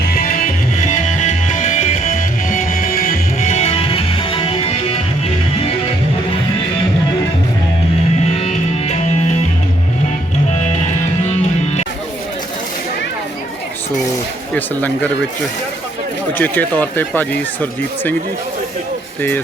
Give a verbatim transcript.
ਸੋ ਇਸ ਲੰਗਰ ਵਿੱਚ ਉਚੇਚੇ ਤੌਰ ਤੇ ਭਾਜੀ ਸੁਰਜੀਤ ਸਿੰਘ ਜੀ ਤੇ